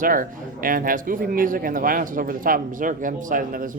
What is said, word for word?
are, and has goofy music and the violence is over the top and berserk, emphasizing that there's